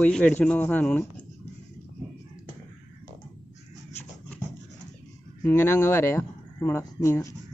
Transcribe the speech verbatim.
പോയി മേടിച്ചുകൊണ്ടുവന്ന സാധനമാണ്. ഇങ്ങനെ അങ്ങ് വരയാ നമ്മളെ മീന.